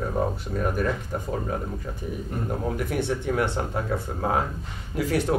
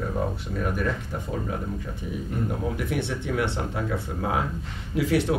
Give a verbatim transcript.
behöva också mera direkta former av demokrati. Mm. Inom, om det finns ett gemensamt engagemang. Nu finns det